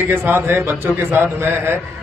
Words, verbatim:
के साथ है, बच्चों के साथ मैं है,